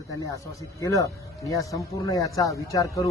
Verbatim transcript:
त्यांनी आश्वासित केलं आणि या संपूर्ण याचा विचार करून